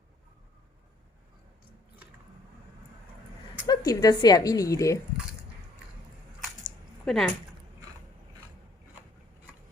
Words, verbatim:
มากินแต่เสียบอีหลีเด้คุณน่ะ